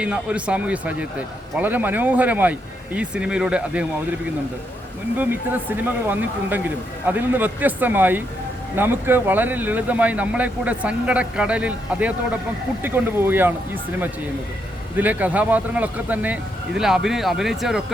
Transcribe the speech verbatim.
ഒരു സാമൂഹിക സാഹചര്യത്തെ വളരെ മനോഹരമായി ഈ സിനിമയിലൂടെ അദ്ദേഹം അവതരിപ്പിക്കുന്നുണ്ട്. മുൻപും ഇത്തരം സിനിമകൾ വന്നിട്ടുണ്ടെങ്കിലും അതിൽ നിന്ന് വ്യത്യസ്തമായി നമുക്ക് വളരെ ലളിതമായി നമ്മളെ കൂടെ സങ്കടക്കടലിൽ അദ്ദേഹത്തോടൊപ്പം കൂട്ടിക്കൊണ്ടു പോവുകയാണ് ഈ സിനിമ ചെയ്യുന്നത്. ഇതിലെ കഥാപാത്രങ്ങളൊക്കെ തന്നെ ഇതിലെ അഭിനയ അഭിനയിച്ചവരൊക്കെ